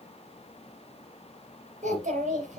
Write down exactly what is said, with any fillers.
The three